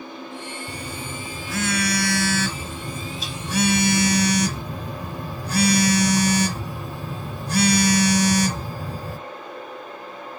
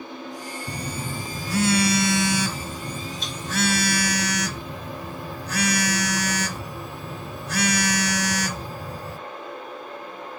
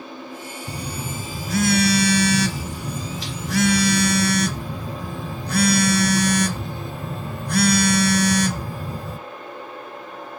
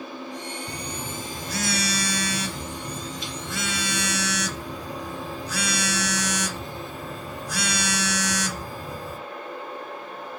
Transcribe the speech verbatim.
(no speech)